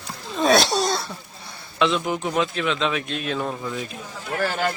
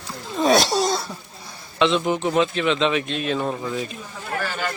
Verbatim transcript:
आज په حکومت کې به دغه کېږي نور خو دی